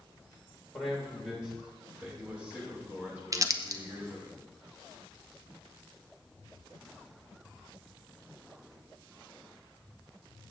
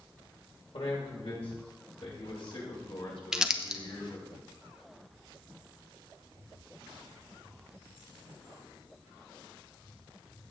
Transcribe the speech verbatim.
But I am convinced that he was sick of Florence within three years of it.